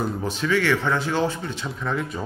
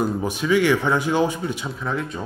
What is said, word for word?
뭐 새벽에 화장실 가고 싶을 때 참 편하겠죠.